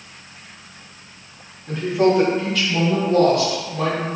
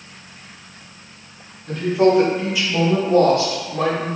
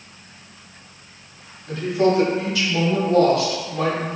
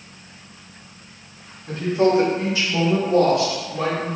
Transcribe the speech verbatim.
And he felt that each moment lost might